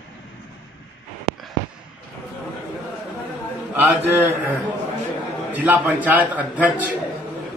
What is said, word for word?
आज जिला पंचायत अध्यक्ष